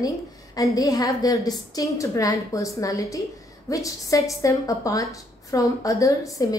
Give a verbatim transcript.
and they have their distinct brand personality which sets them apart from other similar